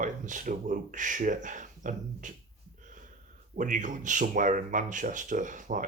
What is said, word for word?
and sort of woke shit. And when you're going somewhere in Manchester, like